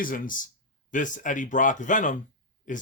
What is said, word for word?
reasons, this Eddie Brock Venom